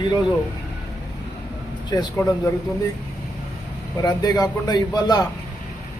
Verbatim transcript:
ఈరోజు చేసుకోవడం జరుగుతుంది. మరి అంతేకాకుండా ఇవాళ